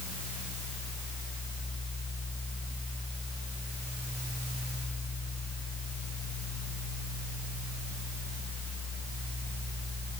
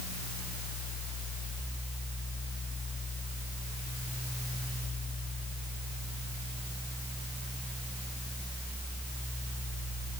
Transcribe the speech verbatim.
(no speech)